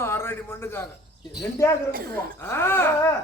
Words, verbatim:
ஆறடி மண்ணுக்காக ரெண்டே ஆக